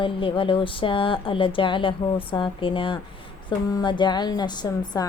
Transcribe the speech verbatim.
ولو شاء لجعله ساكنا ثم جعلنا الشمس